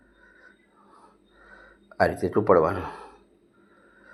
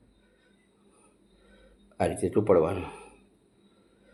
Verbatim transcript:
આ રીતે ચોપડવાનું.